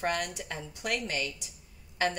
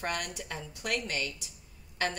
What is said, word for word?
friend and playmate, and